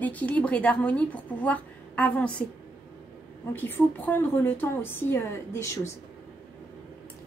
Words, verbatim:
d'équilibre et d'harmonie pour pouvoir avancer. Donc il faut prendre le temps aussi euh, des choses.